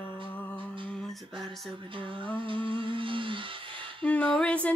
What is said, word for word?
It's about a super No reason